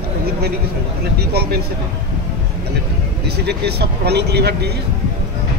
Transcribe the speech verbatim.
with medication and decompensated. And this is a case of chronic liver disease.